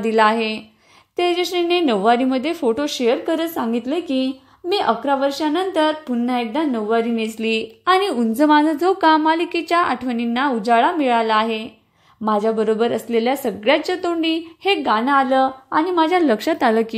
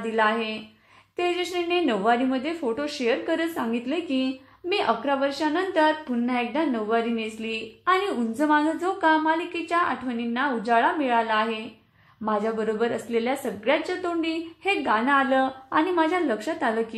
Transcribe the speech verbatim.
दिला आहे। तेजश्रीने नऊवारीमध्ये photo share करत सांगितले की मी अकरा वर्षानंतर पुन्हा एकदा नऊवारी नेसली आणि उंच माझा झोका मालिकेच्या आठवणींना उजाळा मिळाला आहे। माझ्याबरोबर असलेल्या सगळ्यांच्या तोंडी हे गाणं आलं आणि माझ्या लक्षात आलं की